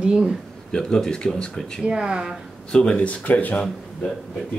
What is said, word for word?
Yeah, because it's keep on scratching. Yeah. So when it's scratched, uh, that bacteria